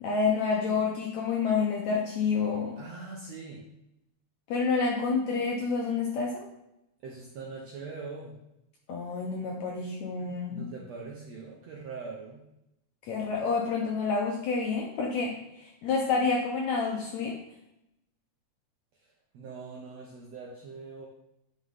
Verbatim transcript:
la de Nueva York y como imágenes de archivo, Ah, sí. pero no la encontré. ¿Tú sabes dónde está eso? Eso está en H B O. Ay, no me apareció. ¿No te pareció? Qué raro. Qué ra- O de pronto no la busqué bien, porque no estaría como en Adult Swim. No, no, eso es de H B O.